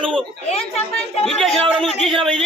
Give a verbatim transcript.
నువ్వు ఏం సంపాదించావు?